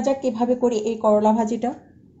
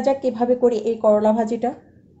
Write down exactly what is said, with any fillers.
যাক কিভাবে করি এই করলা ভাজিটা।